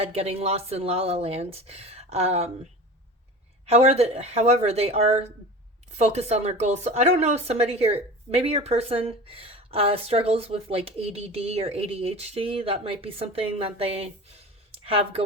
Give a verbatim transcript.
getting lost in La La Land. Um, however, the, however, they are focused on their goals. So I don't know if somebody here, maybe your person uh, struggles with like A D D or A D H D. That might be something that they have going